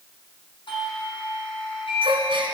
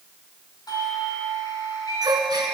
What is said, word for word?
(no speech)